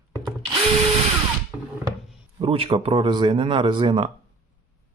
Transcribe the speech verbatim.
Ручка прорезинена, резина